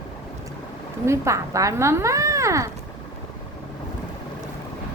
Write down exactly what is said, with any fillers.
তুমি পাপার মাম্মা?